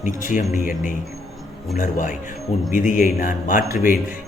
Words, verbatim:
நிச்சயம் நீ என்னை உணர்வாய். உன் விதியை நான் மாற்றுவேன்